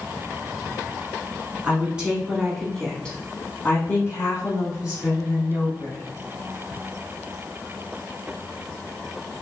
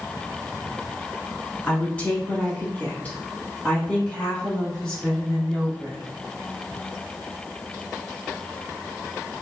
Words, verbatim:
I would take what I could get. I think half a loaf is better than no bread.